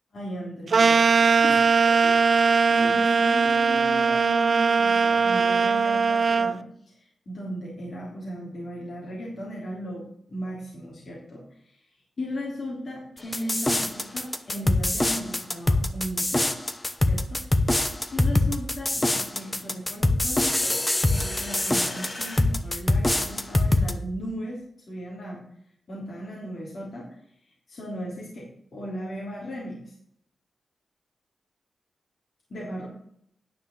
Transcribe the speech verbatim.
I am the donde era, o sea, de bailar reguetón era lo máximo, ¿cierto? Y resulta que en esa época, en esa semana estaba Unicef, ¿cierto? Y resulta de que yo recuerdo clarito que la gente empezó a bailar, eso estaba en las nubes, subían la, montaban la nubesota, sonó ese es que Hola Beba Remix de Farro.